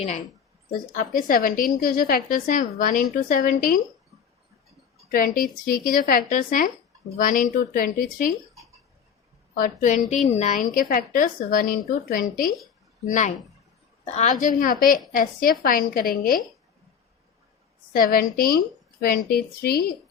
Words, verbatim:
Nine. तो आपके seventeen के जो फैक्टर्स हैं one into seventeen, twenty three के जो फैक्टर्स हैं वन इंटू ट्वेंटी थ्री और ट्वेंटी नाइन के factors one into twenty nine. तो आप जब यहाँ पे एस सी एफ फाइंड करेंगे सेवनटीन, ट्वेंटी थ्री